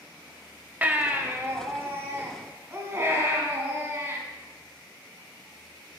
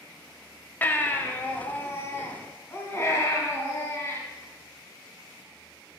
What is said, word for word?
(no speech)